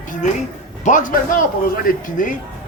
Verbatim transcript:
piné. Bugs maintenant, pas besoin d'être piné.